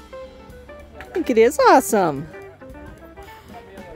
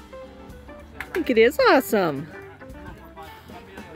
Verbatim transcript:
I think it is awesome.